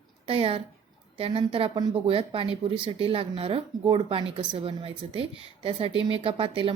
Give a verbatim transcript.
तयार. त्यानंतर आपण बघूयात पाणीपुरीसाठी लागणारं गोड पाणी कसं बनवायचं ते. त्यासाठी मी एका पातेल्या